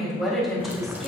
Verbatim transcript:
wedded him to the skin.